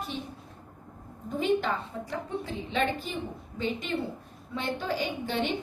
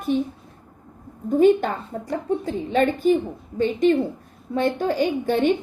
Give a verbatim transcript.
कि दुहिता मतलब पुत्री, लड़की हूँ, बेटी हूँ, मैं तो एक गरीब